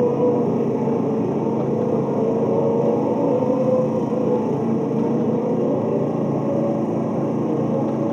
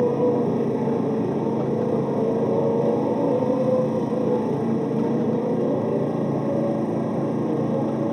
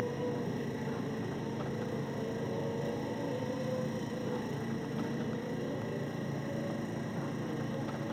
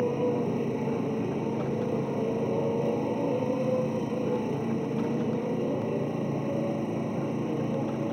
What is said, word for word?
(no speech)